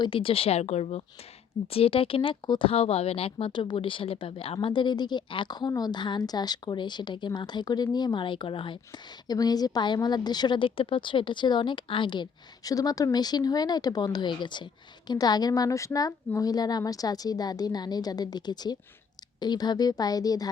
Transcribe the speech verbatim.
ঐতিহ্য শেয়ার করব, যেটা কিনা কোথাও পাবে না, একমাত্র বরিশালে পাবে। আমাদের এদিকে এখনও ধান চাষ করে সেটাকে মাথায় করে নিয়ে মাড়াই করা হয়। এবং এই যে পায়েমালার দৃশ্যটা দেখতে পাচ্ছ, এটা ছিল অনেক আগের, শুধুমাত্র মেশিন হয়ে না এটা বন্ধ হয়ে গেছে। কিন্তু আগের মানুষ না, মহিলারা, আমার চাচি, দাদি, নানি যাদের দেখেছি, এইভাবে পায়ে দিয়ে ধান